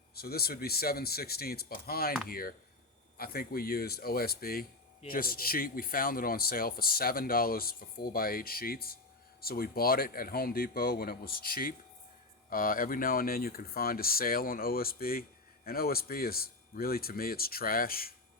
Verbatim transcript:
So this would be seven sixteenths behind here. I think we used O S B, yeah, just cheap. We found it on sale for seven dollars for four by eight sheets. So we bought it at Home Depot when it was cheap. Uh, every now and then you can find a sale on O S B, and O S B is really, to me, it's trash.